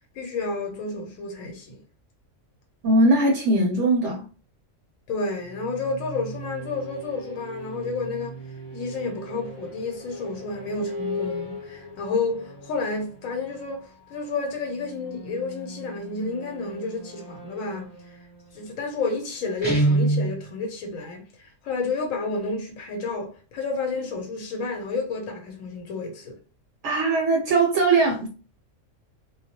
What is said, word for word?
必须要做手术才行。哦，那还挺严重的。对，然后就做手术嘛，做手术做手术吧，然后结果那个医生也不靠谱，第一次手术还没有成功，然后后来发现就说，他就说这个一个星期一个星期两个星期应该能就是起床了吧，就就但是我一起来就疼，一起来就疼就起不来，后来就又把我弄去拍照，拍照发现手术失败，然后又给我打开重新做一次。啊，那照照两